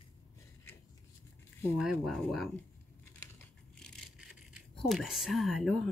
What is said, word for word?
Waouh, waouh, waouh. Oh, bah ça alors.